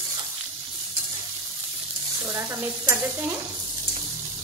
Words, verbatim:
थोड़ा सा मिक्स कर देते हैं।